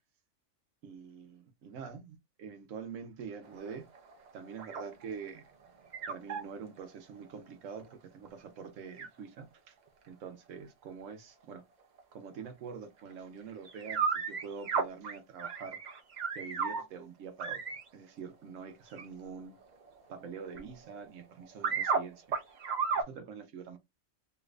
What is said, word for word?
Y, y nada, eventualmente ya mudé. También es verdad que para mí no era un proceso muy complicado porque tengo pasaporte de Suiza. Entonces, como es, bueno, como tiene acuerdos con la Unión Europea, pues yo puedo quedarme a trabajar y a vivir de un día para otro. Es decir, no hay que hacer ningún papeleo de visa ni de permiso de residencia. Eso te pone en la figura.